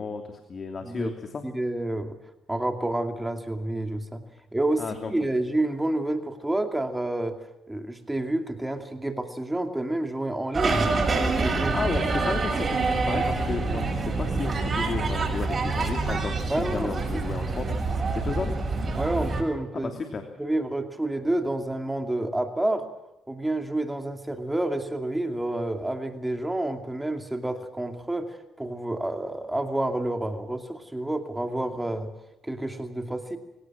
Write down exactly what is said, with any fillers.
tout ce qui est nature, c'est ça? qui est euh, en rapport avec la survie et tout ça. Et Ah, aussi, je comprends. euh, j'ai une bonne nouvelle pour toi car euh, je t'ai vu que tu es intrigué par ce jeu. On peut même jouer en ligne. Ah ouais, je savais que c'était pour parler parce que moi je sais pas si on peut jouer genre jouer avec des amis, par exemple Ouais, si jamais on voulait jouer ensemble. C'est faisable? ouais, on peut, on Ah peut bah super. survivre tous les deux dans un monde à part ou bien jouer dans un serveur et survivre euh, avec des gens. On peut même se battre contre eux pour euh, avoir leurs ressources, tu vois, pour avoir euh, quelque chose de facile.